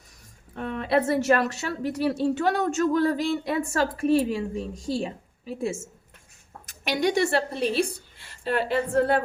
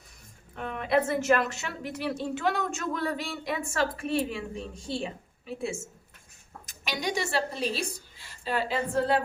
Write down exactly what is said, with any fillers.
uh, at the junction between internal jugular vein and subclavian vein. Here it is. And it is a place uh, at the level